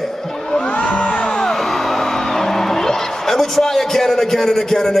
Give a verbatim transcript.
And we try again and again and again and again.